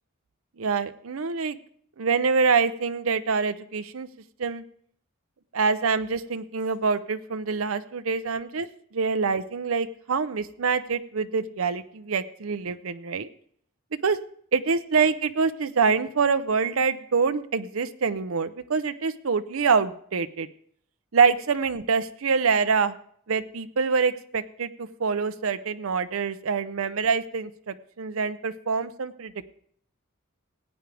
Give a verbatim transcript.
Yeah, you know, like whenever I think that our education system, as I'm just thinking about it from the last two days, I'm just realizing like how mismatched it with the reality we actually live in, right? Because it is like it was designed for a world that don't exist anymore because it is totally outdated. Like some industrial era where people were expected to follow certain orders and memorize the instructions and perform some predict